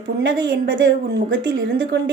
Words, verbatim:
புன்னகை என்பது உன் முகத்தில் இருந்து கொண்டே